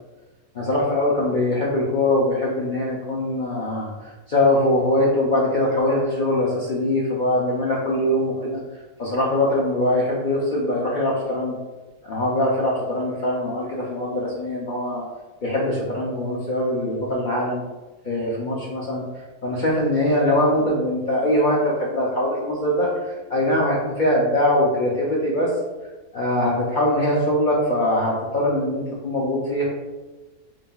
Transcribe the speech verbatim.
أنا صراحة في الأول كان بيحب الكورة وبيحب إن هي تكون آه، شغفه وهوايته، وبعد كده اتحولت الشغل الأساسي ليه، فبقى بيعملها كل يوم وكده. فصراحة الوقت لما بقى يحب يفصل بقى يروح يلعب شطرنج. يعني هو بيعرف يلعب شطرنج فعلا، وقال كده في المواد الرسمية إن هو بيحب الشطرنج ونفسه يقابل بطل العالم في في ماتش مثلا. فأنا شايف إن هي اللي هو ممكن أنت أي هواية أنت بتحبها تحولت لمصدر دخل. أي نعم هيكون فيها إبداع وكرياتيفيتي، بس آه، هتتحول إن هي شغلك، فهتضطر إن أنت تكون موجود فيها.